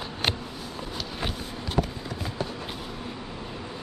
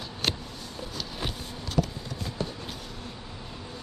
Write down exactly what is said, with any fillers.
(no speech)